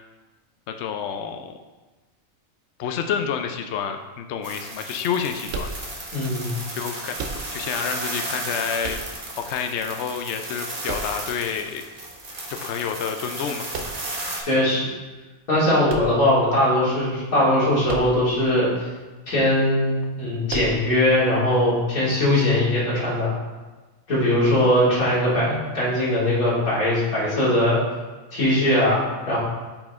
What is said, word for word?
那种不是正装的西装，你懂我意思吗？就休闲西装，嗯，就看就想让自己看起来好看一点，然后也是表达对就朋友的尊重嘛。确实。那像我的话，我大多数大多数时候都是偏嗯简约，然后偏休闲一点的穿搭。就比如说穿一个白干净的那个白白色的 T 恤啊，然后